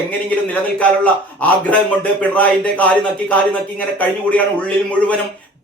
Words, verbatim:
എങ്ങനെയെങ്കിലും നിലനിൽക്കാനുള്ള ആഗ്രഹം കൊണ്ട് പിണറായിന്റെ കാല് നക്കി കാല് നക്കി ഇങ്ങനെ കഴിഞ്ഞുകൂടിയാണ് ഉള്ളിൽ മുഴുവനും